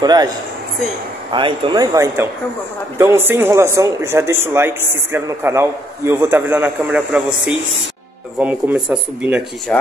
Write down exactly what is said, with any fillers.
Coragem? Sim. Ah, então nós vai então. Então vamos lá. Então, sem enrolação, já deixa o like, se inscreve no canal e eu vou estar virando a câmera pra vocês. Vamos começar subindo aqui já.